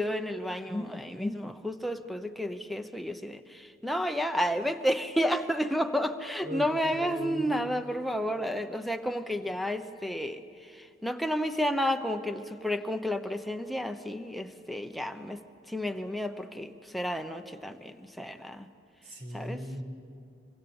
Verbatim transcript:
Yo en el baño, ahí mismo, justo después de que dije eso, y yo así de, no, ya, ay, vete, ya, digo, no me hagas nada, por favor. eh, O sea, como que ya, este, no que no me hiciera nada, como que, su pre- como que la presencia así, este, ya, me, sí me dio miedo porque pues era de noche también, o sea, era, ¿sabes? Sí.